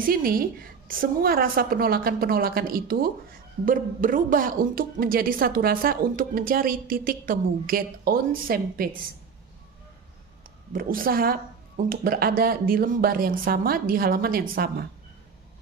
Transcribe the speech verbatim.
Di sini semua rasa penolakan-penolakan itu ber berubah untuk menjadi satu rasa untuk mencari titik temu, get on same page. Berusaha untuk berada di lembar yang sama, di halaman yang sama.